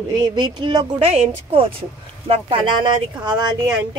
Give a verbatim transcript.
వీటిల్లో కూడా ఎంచుకోవచ్చు, మాకు ఫలానాది కావాలి అంటే